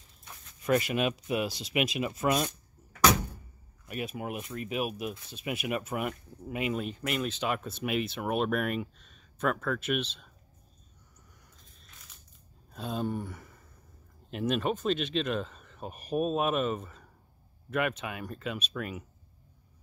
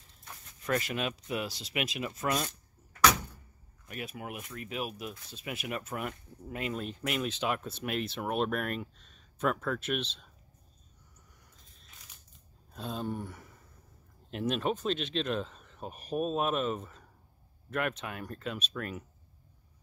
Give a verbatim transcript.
freshen up the suspension up front. I guess more or less rebuild the suspension up front, mainly mainly stock with maybe some roller bearing front perches. Um, and then hopefully just get a, a whole lot of drive time here come spring.